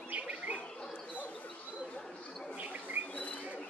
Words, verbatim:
(no speech)